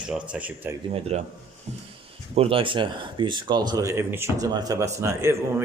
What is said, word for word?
İştirak çəkib təqdim edirəm. Burada isə biz qalxırıq evin ikinci mərtəbəsinə. Ev ümumi